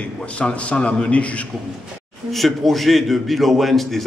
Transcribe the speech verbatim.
sans, sans la mener jusqu'au bout. Ce projet de Bill Owens des